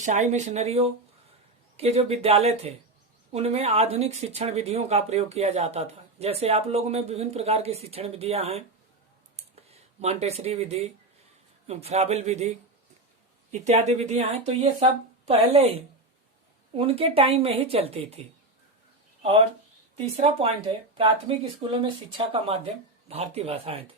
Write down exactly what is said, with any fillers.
ईसाई मिशनरियों के जो विद्यालय थे उनमें आधुनिक शिक्षण विधियों का प्रयोग किया जाता था। जैसे आप लोगों में विभिन्न प्रकार की शिक्षण विधियां हैं, मॉन्टेसरी विधि, फ्राबेल विधि इत्यादि विधियां हैं, तो ये सब पहले ही उनके टाइम में ही चलती थी। और तीसरा पॉइंट है प्राथमिक स्कूलों में शिक्षा का माध्यम भारतीय भाषाएं थी।